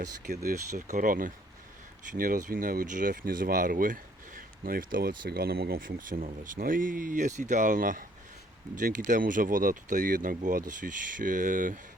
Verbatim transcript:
Kiedy jeszcze korony się nie rozwinęły, drzew nie zwarły, no i wobec tego one mogą funkcjonować. No i jest idealna, dzięki temu, że woda tutaj jednak była dosyć